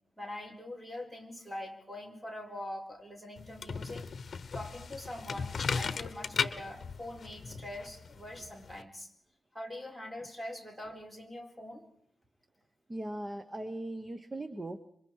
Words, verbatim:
When I do real things like going for a walk, listening to music, talking to someone, I feel much better. Phone makes stress worse sometimes. How do you handle stress without using your phone? Yeah, I usually go.